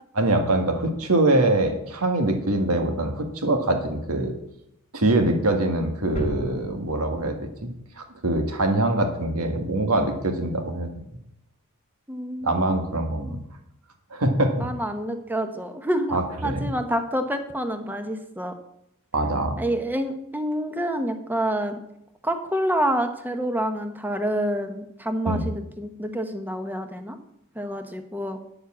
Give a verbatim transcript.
아니 약간 그러니까 후추의 향이 느껴진다기보다는 후추가 가진 그 뒤에 느껴지는 그 뭐라고 해야 되지? 그 잔향 같은 게 뭔가 느껴진다고 해야 되나? 음, 나만 그런 건가? 난 안 느껴져. 아 그래? 하지만 닥터페퍼는 맛있어. 맞아. 이 은, 은근 약간 코카콜라 제로랑은 다른 단맛이 음. 느낀, 느껴진다고 해야 되나? 그래가지고